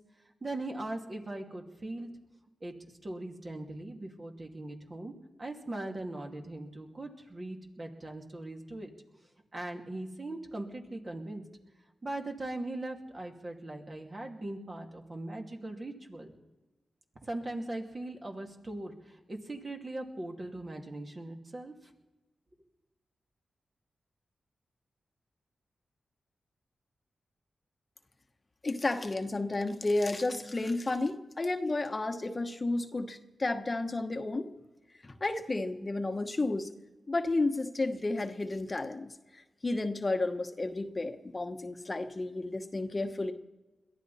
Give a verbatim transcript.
Then he asked if I could feed it stories gently before taking it home. I smiled and nodded him to could read bedtime stories to it, and he seemed completely convinced. By the time he left, I felt like I had been part of a magical ritual. Sometimes I feel our store is secretly a portal to imagination itself. Exactly, and sometimes they are just plain funny. A young boy asked if our shoes could tap dance on their own. I explained they were normal shoes, but he insisted they had hidden talents. He then tried almost every pair, bouncing slightly, listening carefully.